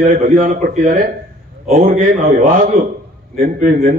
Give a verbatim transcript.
ಬಲಿದಾನ ಪಟ್ಟಿದ್ದಾರೆ. ಅವ್ರಿಗೆ ನಾವು ಯಾವಾಗ್ಲೂ ನೆನಪಿ